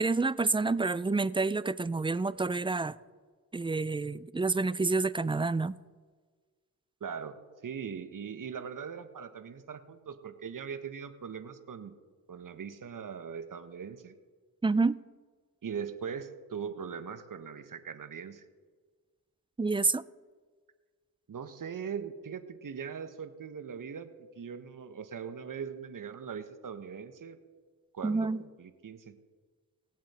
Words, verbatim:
Eres una persona, pero realmente ahí lo que te movió el motor era eh, los beneficios de Canadá, ¿no? Claro, sí, y, y la verdad era para también estar juntos, porque ella había tenido problemas con, con la visa estadounidense Ujú. y después tuvo problemas con la visa canadiense. ¿Y eso? No sé, fíjate que ya suertes de la vida, porque yo no, o sea, una vez me negaron la visa estadounidense, ¿cuándo? Ujú. Cumplí quince.